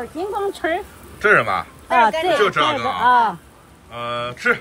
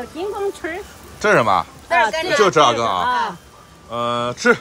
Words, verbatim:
金光钳。这是什么？啊，就这个啊。呃，吃。